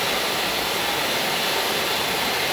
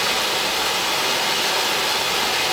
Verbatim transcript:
(no speech)